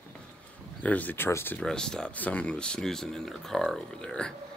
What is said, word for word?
There's the Trusted Rest Stop. Someone was snoozing in their car over there.